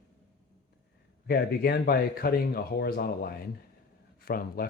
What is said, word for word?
Okay, I began by cutting a horizontal line from left